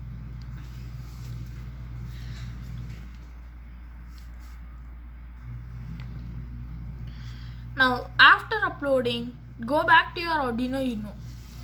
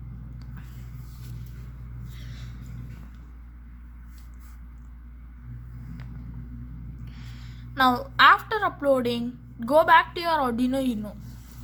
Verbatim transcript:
Now after uploading, go back to your Arduino Uno.